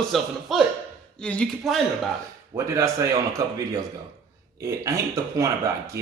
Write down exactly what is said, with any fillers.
yourself in the foot. You, you complaining about it. What did I say on a couple videos ago? It ain't the point about getting